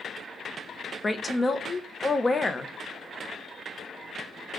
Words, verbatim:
Right to Milton or where?